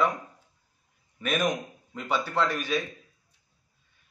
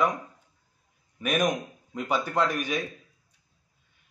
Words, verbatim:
నేను మీ పత్తిపాటి విజయ్.